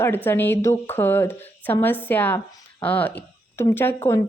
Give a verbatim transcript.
अडचणी, दुःख, समस्या, तुमच्या कोण